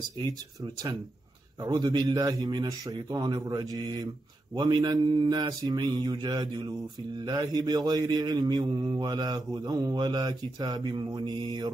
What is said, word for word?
eight through ten. أعوذ بالله من الشيطان الرجيم ومن الناس من يجادل في الله بغير علم ولا هدى ولا كتاب منير